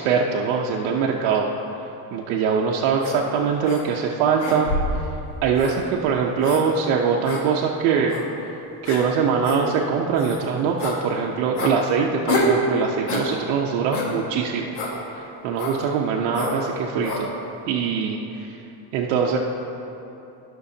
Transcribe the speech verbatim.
experto, ¿no? Haciendo el mercado. Como que ya uno sabe exactamente lo que hace falta. Hay veces que, por ejemplo, se agotan cosas que, que una semana se compran y otras no. Como por ejemplo, el aceite. Por ejemplo, el aceite a nosotros nos dura muchísimo. No nos gusta comer nada casi que frito. Y entonces